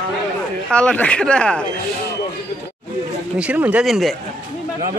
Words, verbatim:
आलादा खादा नोंसोर मोनजाजेनदो